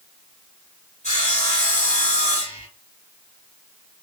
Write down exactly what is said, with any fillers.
(no speech)